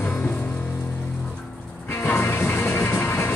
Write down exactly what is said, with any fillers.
(no speech)